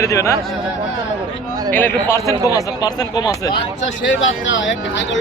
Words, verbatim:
দিবে না? এগুলো একটু পার্সেন্ট কম আছে, পার্সেন্ট কম আছে।